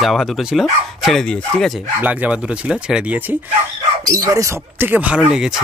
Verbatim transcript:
Java দুটো ছিল ছেড়ে দিয়েছি, ঠিক আছে, ব্ল্যাক জাভা দুটো ছিল ছেড়ে দিয়েছি। এইবারে সব থেকে ভালো লেগেছে